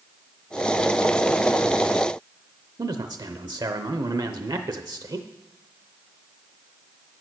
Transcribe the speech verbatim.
One does not stand on ceremony when a man's neck is at stake.